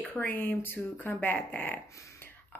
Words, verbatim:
cream to combat that.